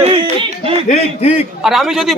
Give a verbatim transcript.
ঠিক ঠিক আর আমি যদি